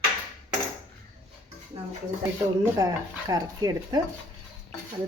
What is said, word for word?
നമുക്കിതായിട്ട് ഒന്ന് കറക്കിയെടുത്ത് അത്